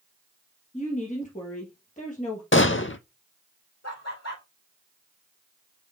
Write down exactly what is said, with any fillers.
You needn't worry, there's no hurry.